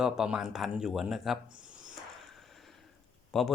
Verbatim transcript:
ก็ประมาณพันหยวนนะครับเพราะ